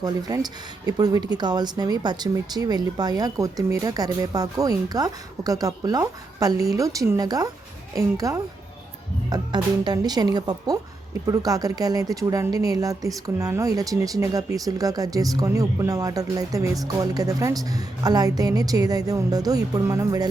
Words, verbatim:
చేసుకోవాలి ఫ్రెండ్స్. ఇప్పుడు వీటికి కావాల్సినవి పచ్చిమిర్చి, వెల్లిపాయ, కొత్తిమీర, కరివేపాకు, ఇంకా ఒక కప్పులో పల్లీలు చిన్నగా, ఇంకా అదేంటండి శనగపప్పు. ఇప్పుడు కాకరకాయలు అయితే చూడండి నేను ఎలా తీసుకున్నానో ఇలా చిన్న చిన్నగా పీసులుగా కట్ చేసుకొని ఉప్పున్న వాటర్లో అయితే వేసుకోవాలి కదా ఫ్రెండ్స్. అలా అయితేనే చేదు అయితే ఉండదు. ఇప్పుడు మనం